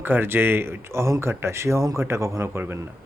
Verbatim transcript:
অহংকার যে অহংকারটা সেই অহংকারটা কখনো করবেন না।